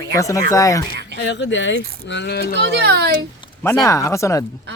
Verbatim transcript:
Ikaw sunod, Sai. Ayoko di ay. Ikaw di ay. Mana, ako sunod.